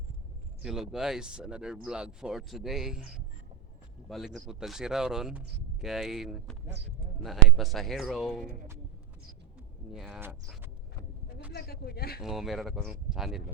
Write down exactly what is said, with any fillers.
Hello guys, another vlog for today. Balik na po tag siraw ron kay naay pasahero niya. Nag-vlog ako niya. Oh, meron ako channel.